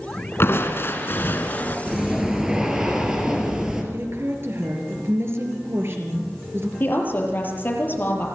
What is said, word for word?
It occurred to her that the missing portion was. He also thrust several small boxes